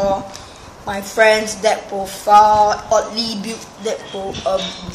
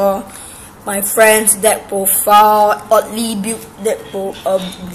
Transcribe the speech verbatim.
Uh, my friend's Deadpool file, oddly built Deadpool, um,